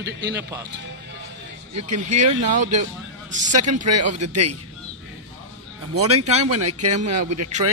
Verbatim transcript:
The inner part. You can hear now the second prayer of the day. The morning time when I came uh, with the train.